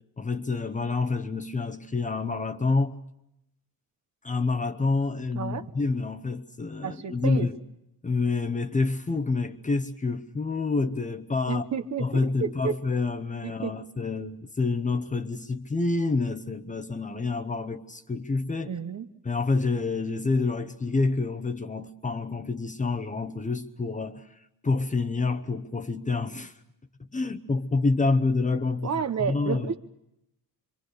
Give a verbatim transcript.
En fait, heu, voilà, en fait, je me suis inscrit à un marathon un marathon et je me Ouais. dis: «Mais en fait, La heu», je me dis: «Mais surprise. mais mais tu es fou, mais qu'est-ce que tu fous? Tu es pas en fait, tu es pas fait, heu, mais heu, c'est c'est une autre discipline, c'est pas ça n'a rien à voir avec ce que tu fais». Mmh mh. Mais en fait, j'ai j'essaie de leur expliquer qu'en fait, je rentre pas en compétition, je rentre juste pour, heu, pour finir, pour profiter un pour profiter un peu de la Ouais, mais compétition, le but heu